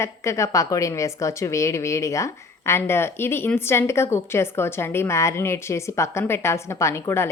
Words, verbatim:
చక్కగా పకోడీని వేసుకోవచ్చు వేడి వేడిగా. అండ్ ఇది ఇన్స్టెంట్గా కుక్ చేసుకోవచ్చు అండి, మ్యారినేట్ చేసి పక్కన పెట్టాల్సిన పని కూడా